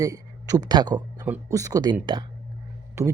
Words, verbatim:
চুপ থাকো, যেমন উসকো দিনটা, তুমি